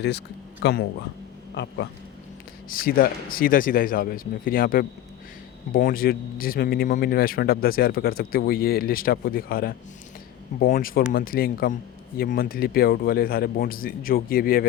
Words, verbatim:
Risk कम होगा आपका। सीधा सीधा सीधा हिसाब है इसमें। फिर यहाँ पे बॉन्ड्स जिसमें मिनिमम इन्वेस्टमेंट आप दस हज़ार रुपये कर सकते हो, वो ये लिस्ट आपको दिखा रहा है। बॉन्ड्स फॉर मंथली इनकम, ये मंथली पे आउट वाले सारे बॉन्ड्स जो कि अभी